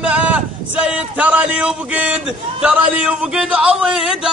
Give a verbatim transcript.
زيد ترى لي وبقد ترى لي وبقد عضيد